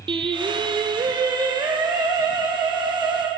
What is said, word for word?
E